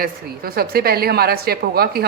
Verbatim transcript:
Three. तो सबसे पहले हमारा स्टेप होगा कि